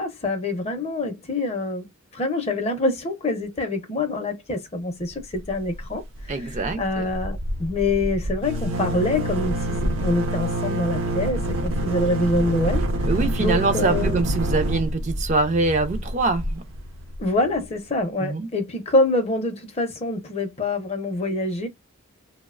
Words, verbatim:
Ah, ça avait vraiment été, heu, vraiment j'avais l'impression qu'elles étaient avec moi dans la pièce, quoi. Bon, c'est sûr que c'était un écran, Exact. heu, mais c'est vrai qu'on parlait comme si c'est on était ensemble dans la pièce et qu'on faisait le réveillon de Noël. Oui, Donc finalement, c'est un peu heu comme si vous aviez une petite soirée à vous trois. Voilà, c'est ça, ouais Mmh mh. et puis comme, bon, de toute façon, on ne pouvait pas vraiment voyager